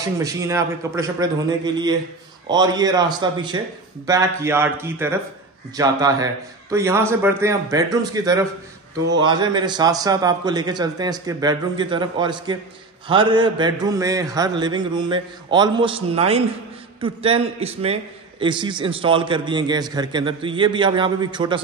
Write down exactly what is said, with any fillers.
Washing machine है आपके कपड़े शपड़े धोने के लिए, और ये रास्ता पीछे बैक यार्ड की तरफ जाता है। तो यहाँ से बढ़ते हैं बेडरूम्स की तरफ। तो आ जाए मेरे साथ साथ, आपको लेके चलते हैं इसके बेडरूम की तरफ। और इसके हर बेडरूम में, हर लिविंग रूम में ऑलमोस्ट नाइन टू टेन इसमें एसीज इंस्टॉल कर दिए गए इस घर के अंदर। तो ये भी आप यहाँ पे भी छोटा सा